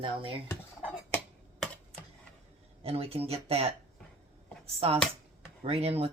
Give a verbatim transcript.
down there. And we can get that sauce right in with